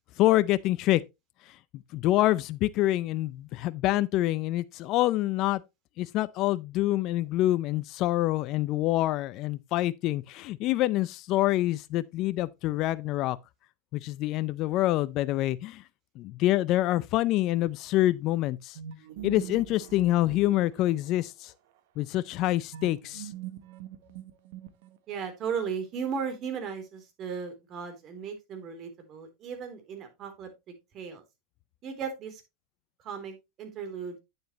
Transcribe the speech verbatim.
Thor getting tricked, dwarves bickering and b- bantering, and it's all not. It's not all doom and gloom and sorrow and war and fighting. Even in stories that lead up to Ragnarok, which is the end of the world, by the way, there there are funny and absurd moments. It is interesting how humor coexists with such high stakes. Yeah, totally. Humor humanizes the gods and makes them relatable, even in apocalyptic tales. You get these comic interlude